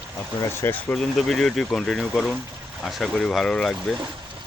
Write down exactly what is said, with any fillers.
আপনারা শেষ পর্যন্ত ভিডিওটি কন্টিনিউ করুন, আশা করি ভালো লাগবে।